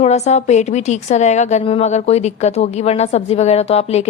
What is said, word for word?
थोड़ा सा पेट भी ठीक सा रहेगा गर्मी में अगर कोई दिक्कत होगी, वरना सब्जी वगैरह तो आप लेके